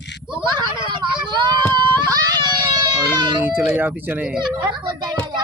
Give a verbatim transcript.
চলে যাও পিছনে।